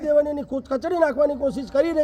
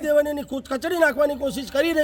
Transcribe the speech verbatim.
દેવાની કોચ કચડી નાખવાની કોશિશ કરી રહી